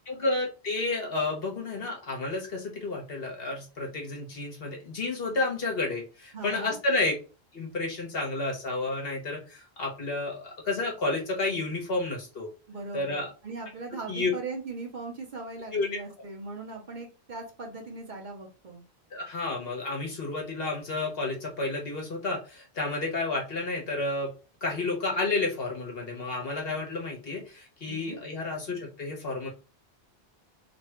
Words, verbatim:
मग अ, ते अ, बघून आहे ना, आम्हालाच कसं तरी वाटायला यार प्रत्येकजण जीन्समध्ये जीन्स होत्या आमच्याकडे. पण हां. असतं ना एक इम्प्रेशन चांगलं असावं, नाहीतर आपलं अ, कसं कॉलेजचा काही युनिफॉर्म नसतो. तर बरोबर अ, आणि आपल्याला दहावी यु पर्यंत युनिफॉर्मची सवय लागलेली युनिफॉर्म असते. म्हणून आपण एक त्याच पद्धतीने जायला बघतो. हां, मग आम्ही सुरुवातीला आमचा कॉलेजचा पहिला दिवस होता. त्यामध्ये काय वाटलं नाही, तर अ, काही लोकं आलेले फॉर्मलमध्ये. मग आम्हाला काय वाटलं माहिती की हं. यार असू शकतं हे फॉर्मल